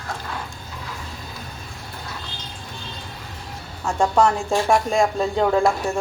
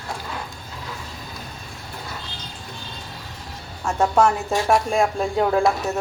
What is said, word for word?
आता पाणी तर टाकलंय आपल्याला जेवढं लागतं